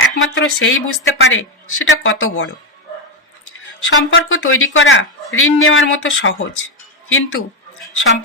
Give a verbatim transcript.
একমাত্র সেই বুঝতে পারে সেটা কত বড়। সম্পর্ক তৈরি করা ঋণ নেওয়ার মতো সহজ, কিন্তু